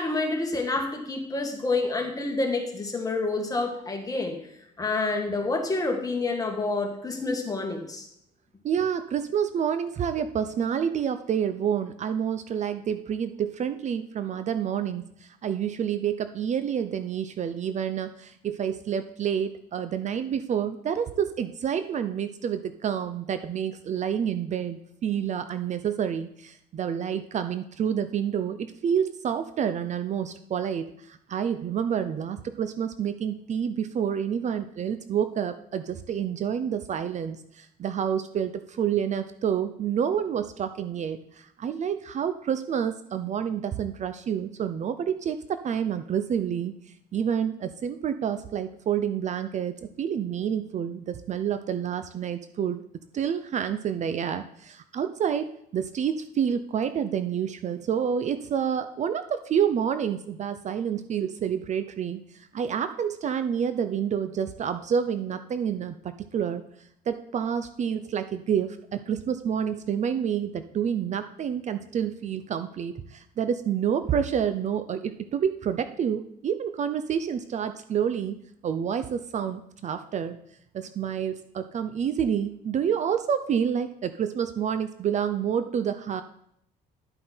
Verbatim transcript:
Reminder is enough to keep us going until the next December rolls out again. And uh, what's your opinion about Christmas mornings? Yeah, Christmas mornings have a personality of their own, almost like they breathe differently from other mornings. I usually wake up earlier than usual, even uh, if I slept late uh, the night before. There is this excitement mixed with the calm that makes lying in bed feel uh, unnecessary. The light coming through the window, it feels softer and almost polite. I remember last Christmas making tea before anyone else woke up, uh, just enjoying the silence. The house felt full enough though no one was talking yet. I like how Christmas a morning doesn't rush you, so nobody checks the time aggressively. Even a simple task like folding blankets, feeling meaningful, the smell of the last night's food still hangs in the air. Outside, the streets feel quieter than usual, so it's uh, one of the few mornings where silence feels celebratory. I often stand near the window just observing nothing in a particular. That pause feels like a gift. A Christmas mornings remind me that doing nothing can still feel complete. There is no pressure, no uh, it, it to be productive. Even conversation starts slowly. A voices sound softer. The smiles uh, come easily. Do you also feel like a Christmas mornings belong more to the heart?